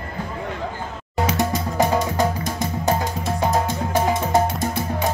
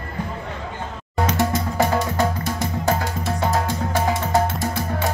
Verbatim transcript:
(no speech)